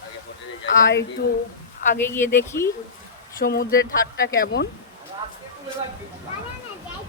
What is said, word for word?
আর একটু আগে গিয়ে দেখি সমুদ্রের ধারটা কেমন।